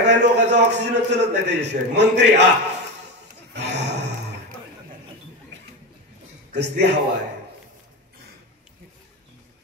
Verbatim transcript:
काय लोकांचा ऑक्सिजनच चलत नाही त्याच्याशिवाय. मंत्री हा कसली हवा आहे.